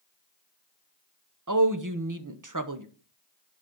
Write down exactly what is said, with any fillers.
Oh, you needn't trouble your